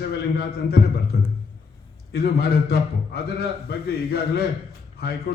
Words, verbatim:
ಲಿಂಗಾಯತ್ ಅಂತಾನೆ ಬರ್ತದೆ. ಇದು ಮಾಡಿದ ತಪ್ಪು. ಅದರ ಬಗ್ಗೆ ಈಗಾಗಲೇ ಹೈಕೋರ್ಟ್